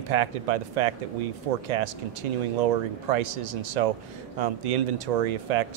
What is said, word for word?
impacted by the fact that we forecast continuing lowering prices, and so um, the inventory effect